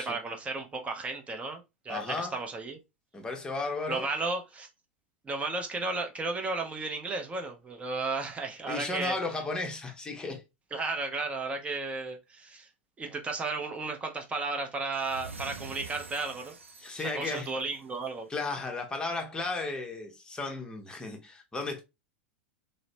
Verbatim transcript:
para conocer un poco a gente, ¿no? Ya, ya que estamos allí. Me parece bárbaro. Lo malo, lo malo es que no habla, creo que no habla muy bien inglés, bueno. Pero y yo que... no hablo japonés, así que... Claro, claro, ahora que intentas saber un, unas cuantas palabras para, para comunicarte algo, ¿no? Sí, hay que... Duolingo o algo. Claro, las palabras clave son... ¿Dónde